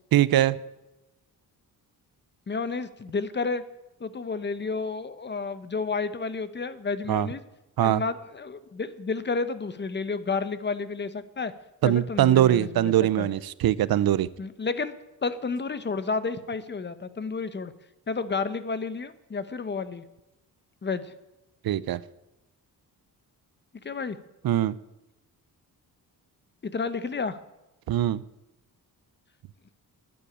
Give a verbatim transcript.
ठीक है, मेयोनीज दिल करे तो तू वो ले लियो जो वाइट वाली होती है वेज हाँ मेयोनीज। हाँ। दिल, दिल करे तो दूसरी ले लियो, गार्लिक वाली भी ले सकता है या तन, फिर तंदूरी तंदूरी मेयोनीज भी ले तंदूरी सकता है। मेयोनीज ठीक है, तंदूरी। हम्म, लेकिन त- तंदूरी छोड़, ज़्यादा स्पाइसी हो जाता है, तंदूरी छोड़। या तो गार्लिक वाली लियो या फिर वो वाली वेज। ठीक है। ठीक है भाई, हम्म। इतना लिख लिया। हम्म।